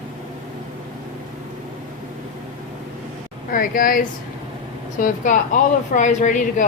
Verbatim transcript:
Alright guys, so I've got all the fries ready to go.